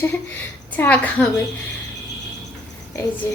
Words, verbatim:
চা খাবে এই যে